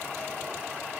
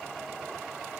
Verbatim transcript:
(no speech)